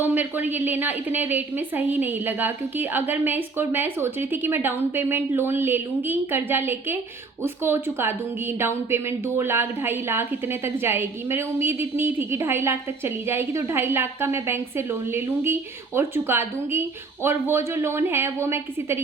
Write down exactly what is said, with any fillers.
तो मेरे को ये लेना इतने रेट में सही नहीं लगा, क्योंकि अगर मैं इसको मैं सोच रही थी कि मैं डाउन पेमेंट लोन ले लूँगी, कर्जा लेके उसको चुका दूँगी। डाउन पेमेंट दो लाख ढाई लाख इतने तक जाएगी। मेरी उम्मीद इतनी थी कि ढाई लाख तक चली जाएगी, तो ढाई लाख का मैं बैंक से लोन ले लूँगी और चुका दूँगी। और वो जो लोन है वो मैं किसी तरीके